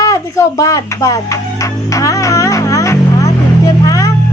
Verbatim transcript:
Bad, ikaw bad, bad. Ha, ha, ha, ha, Christian, ha?